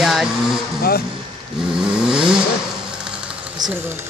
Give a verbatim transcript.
यार।